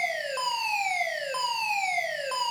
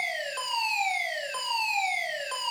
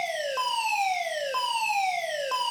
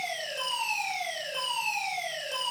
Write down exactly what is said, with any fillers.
(no speech)